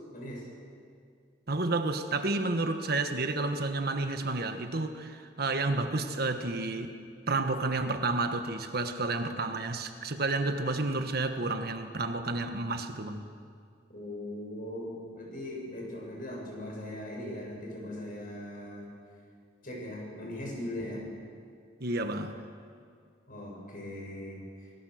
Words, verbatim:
Money Heist. Bagus bagus. Tapi menurut saya sendiri kalau misalnya Money Heist Bang ya, itu uh, yang bagus uh, di perampokan yang pertama atau di sequel-sequel yang pertama ya. Sequel yang kedua sih menurut saya kurang, yang perampokan yang emas itu Bang. Oh, berarti eh, coba itu coba saya ini ya, nanti coba saya cek ya. Money Heist dulu ya. Iya Bang. Oke.